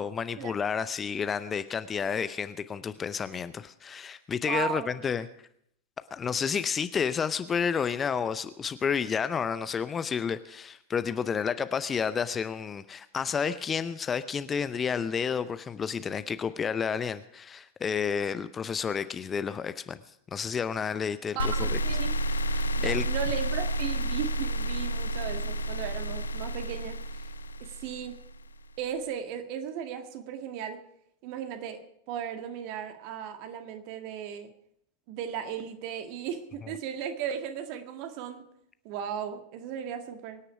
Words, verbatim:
o manipular así grandes cantidades de gente con tus pensamientos. Viste que de Wow. repente, no sé si existe esa superheroína o su- supervillano, ahora no sé cómo decirle, pero tipo tener la capacidad de hacer un... Ah, ¿sabes quién? ¿Sabes quién te vendría al dedo, por ejemplo, si tenés que copiarle a alguien? Eh, el profesor X de los X-Men. No sé si alguna vez leíste el profesor X. Sí, no, Él, no leí, pero sí vi, vi mucho de eso cuando era más, más pequeña. Sí, ese, e- eso sería súper genial. Imagínate poder dominar a, a la mente de, de la élite y Ujú. decirles que dejen de ser como son. Wow, eso sería súper.